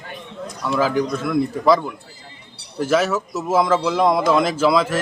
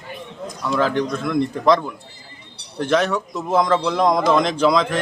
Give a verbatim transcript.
আমরা ডেপুটেশনও নিতে পারবো না। তো যাই হোক, তবুও আমরা বললাম আমাদের অনেক জমায়েত হয়ে